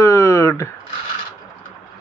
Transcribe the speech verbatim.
good.